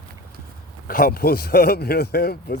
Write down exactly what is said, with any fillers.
Karpuz, biraz hem